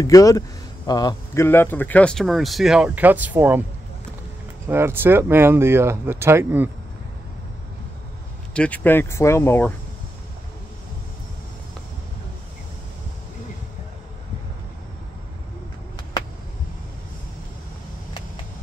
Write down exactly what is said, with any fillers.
good. Uh, get it out to the customer and see how it cuts for them. That's it, man. The uh, the Titan ditch bank flail mower.